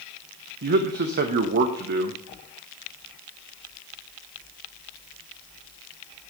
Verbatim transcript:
You hypnotists have your work to do.